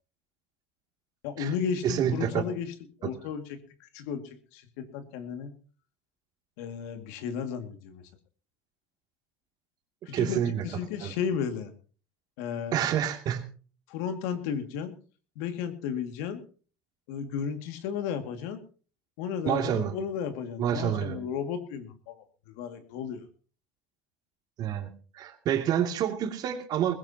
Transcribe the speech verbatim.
Ya onu geçtim, Kesinlikle kurumsalı kat geçtim. Orta katılıyorum. ölçekli, küçük ölçekli şirketler kendini eee, bir şeyler zannediyor mesela. Küçük Kesinlikle ölçekli şirket katılıyorum. şey böyle eee front-end de bileceksin, back-end de bileceksin, e, görüntü işleme de yapacaksın. O ne de yapacaksın, Maşallah. bunu da yapacaksın. Maşallah Maşallah. yani. Robot muyum ben? Baba, mübarek ne oluyor? Yani. Beklenti çok yüksek ama